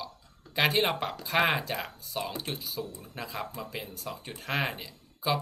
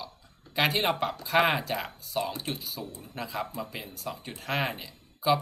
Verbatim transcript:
การที่เราปรับค่าจาก สองจุดศูนย์ นะครับมาเป็น สองจุดห้า เนี่ย